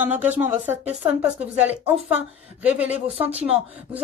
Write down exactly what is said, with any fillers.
Un engagement va s'appeler personne parce que vous allez enfin révéler vos sentiments. Vous